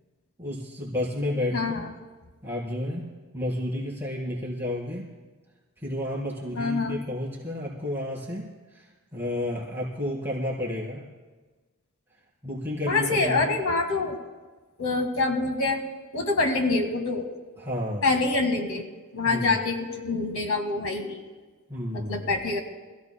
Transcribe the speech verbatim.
उस बस में बैठकर हाँ आप जो है मसूरी के साइड निकल जाओगे। फिर वहाँ हाँ मसूरी हाँ। में पहुँचकर आपको वहाँ से आ, आपको करना पड़ेगा, बुकिंग वहां करनी से पड़ेगी। अरे वहां तो अ, क्या बोलते हैं, वो तो कर लेंगे, वो तो हाँ। पहले ही कर लेंगे। वहां हम्म, जाके कुछ ढूंढने का वो है ही नहीं, मतलब हम्म, बैठेगा।